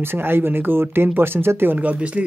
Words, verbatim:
हामीसँग आई भनेको ten percent छ, त्यो भनेको अभियसली